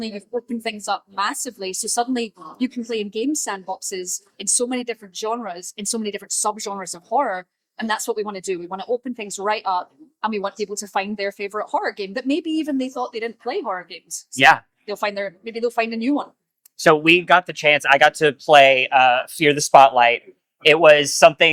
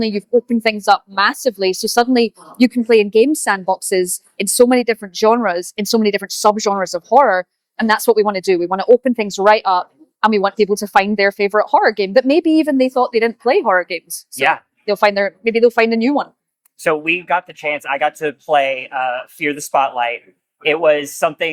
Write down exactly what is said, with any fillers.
you've opened things up massively. So suddenly you can play in game sandboxes in so many different genres, in so many different subgenres of horror. And that's what we want to do. We want to open things right up, and we want people to find their favorite horror game that maybe even they thought they didn't play horror games. So yeah. They'll find their, maybe they'll find a new one. So we got the chance, I got to play uh, Fear the Spotlight. It was something